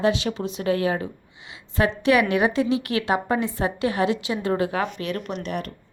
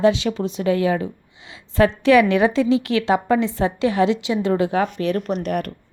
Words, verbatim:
ఆదర్శపురుషుడయ్యాడు. సత్య నిరతినికి తప్పని సత్య హరిశ్చంద్రుడుగా పేరు పొందారు.